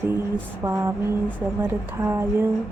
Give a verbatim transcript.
Shri Swami समर्थाय